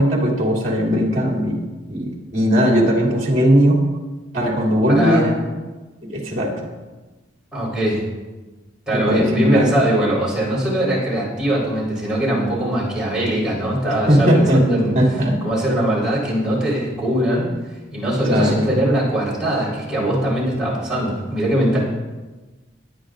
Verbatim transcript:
pues todo salió brincando y, y, y nada, yo también puse en el mío para cuando Para, volviera, exacto, ah, ok, me claro, bien, pareció bien genial. pensado igual, o sea, no solo era creativa tu mente, sino que era un poco maquiavélica, ¿no? Estaba ya pensando en cómo hacer una maldad que no te descubran, y no solo eso, sin Claro. tener una coartada, que es que a vos también te estaba pasando. Mirá que mental.